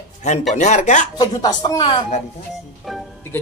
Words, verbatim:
Handphonenya harga sejuta setengah. Nggak dikasih.